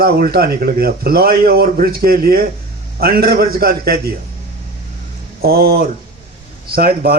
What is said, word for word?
उल्टा निकल गया। फ्लाई ओवर ब्रिज के लिए अंडर ब्रिज का कह दिया और शायद